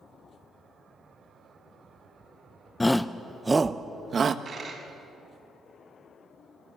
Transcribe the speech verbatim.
(no speech)